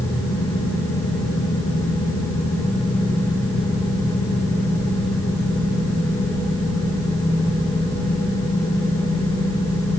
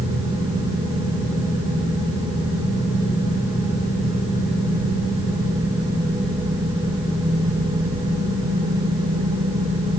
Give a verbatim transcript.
(no speech)